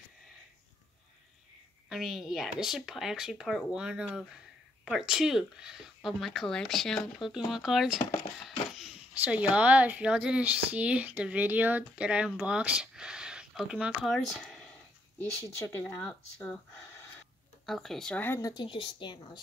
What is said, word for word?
I mean, yeah, this is actually part one of, part two of my collection of Pokemon cards. So y'all, if y'all didn't see the video that I unboxed Pokemon cards, you should check it out. So, okay, so I had nothing to stand on.